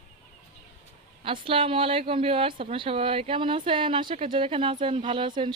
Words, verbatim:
আসসালামু আলাইকুম ভিউয়ার্স, আপনারা সবাই কেমন আছেন? আশা করি যারা এখানে আছেন ভালো আছেন,